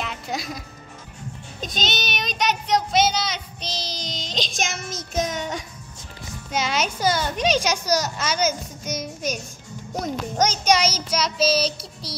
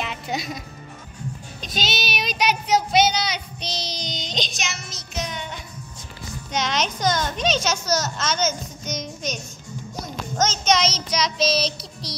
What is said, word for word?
Iată. Și uitați-o pe Nasti! Cea mică! Da, hai să vin aici să arăt, să te vezi. Unde? Uite aici pe Kitty.